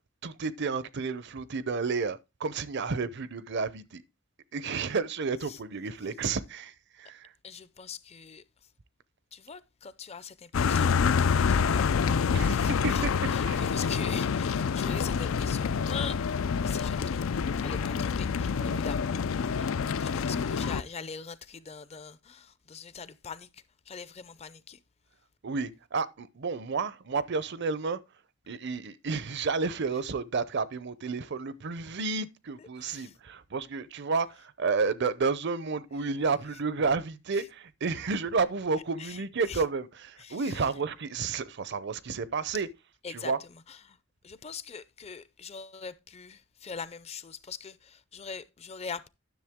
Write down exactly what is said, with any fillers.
tout était en train de flotter dans l'air, comme s'il n'y avait plus de gravité. Quel serait ton premier réflexe? Je pense que, tu vois, quand tu as cette impression, parce que j'aurais cette impression, quand si je n'allais pas tomber, évidemment, parce que j'allais rentrer dans, dans, dans un état de panique, j'allais vraiment paniquer. Oui, ah, bon, moi, moi personnellement, et, et, et, j'allais faire en sorte d'attraper mon téléphone le plus vite que possible. Parce que, tu vois, euh, dans, dans un monde où il n'y a plus de gravité, et je dois pouvoir communiquer quand même. Oui, savoir ce qui, savoir ce qui s'est passé. Exactement. Je pense que, que j'aurais pu faire la même chose. Parce que j'aurais, j'aurais